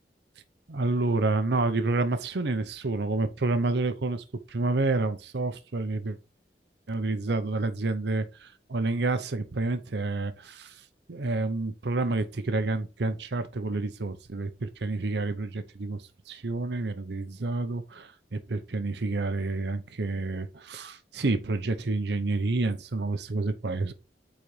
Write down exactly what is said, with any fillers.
Allora, no, di programmazione nessuno. Come programmatore conosco Primavera, un software che viene utilizzato dalle aziende oil and gas, che praticamente è, è un programma che ti crea Gan- Gantt chart con le risorse per, per pianificare i progetti di costruzione, viene utilizzato e per pianificare anche, sì, progetti di ingegneria, insomma, queste cose qua.